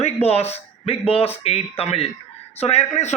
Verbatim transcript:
Big pass big pass eight Tamil. So நான் ஏற்கனவே